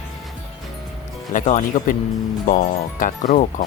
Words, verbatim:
แล้วก็อันนี้ก็เป็นบ่อกักโรคของ